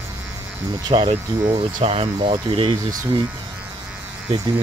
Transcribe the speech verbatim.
I'm gonna try to do overtime all three days this week. They do